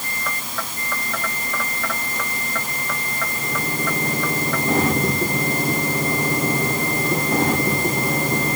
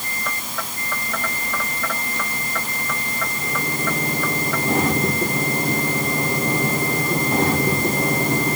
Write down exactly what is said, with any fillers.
(no speech)